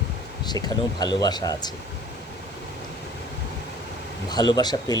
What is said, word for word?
সেখানেও ভালোবাসা আছে। ভালোবাসা পেলে